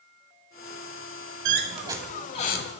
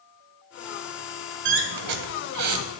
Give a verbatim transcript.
(no speech)